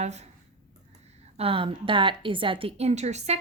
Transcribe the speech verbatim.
um, that is at the intersection